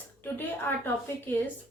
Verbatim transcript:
Today our topic is